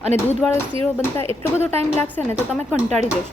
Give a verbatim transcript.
અને દૂધવાળો શીરો બનતા એટલો બધો ટાઈમ લાગશે ને તો તમે કંટાળી જશો.